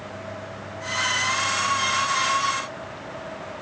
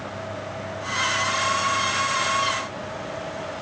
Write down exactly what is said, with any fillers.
(no speech)